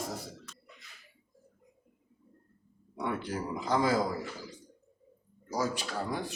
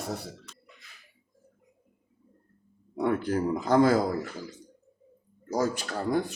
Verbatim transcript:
خسر anki buni hamma yog'iga qilib olib chiqamiz.